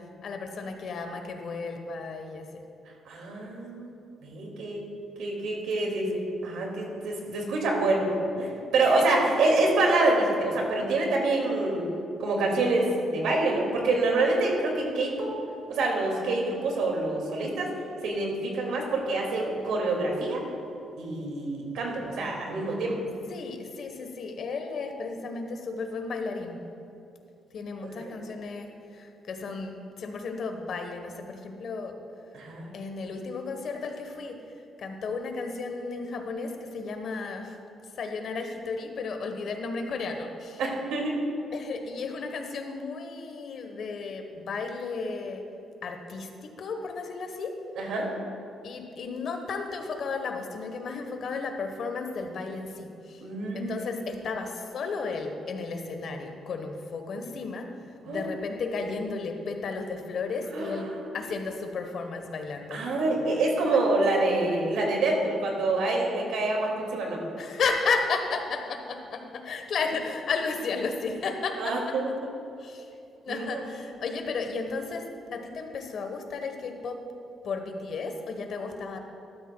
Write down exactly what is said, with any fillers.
a la persona que ama que vuelva y así. Ah, ve, que, que, que, que, sí, sí. Ajá, que se, se escucha bueno. Pero, o sea, es, es balada, dijiste, o sea, pero tiene también como canciones de baile, ¿no? Porque normalmente creo que K-pop, o sea, los K-grupos o los solistas se identifican más porque hacen coreografía y cantan, o sea, al mismo tiempo. Sí, sí, sí, sí. Él es precisamente súper buen bailarín. Tiene muchas canciones que son cien por ciento baile. No sé, por ejemplo, en el último concierto al que fui, cantó una canción en japonés que se llama Sayonara Hitori, pero olvidé el nombre en coreano. Y es una canción muy de baile artístico, por decirlo así. Ajá. Y, y no tanto enfocado en la voz, sino que más enfocado en la performance del baile en sí. Mm. Entonces estaba solo él en el escenario, con un foco encima, de repente cayéndole pétalos de flores y él haciendo su performance bailando. Ay, es como la de, la de Deadpool, cuando hay, le cae agua encima, ¿no? Claro, algo así, algo así. Oye, pero ¿y entonces a ti te empezó a gustar el K-pop por B T S o ya te gustaba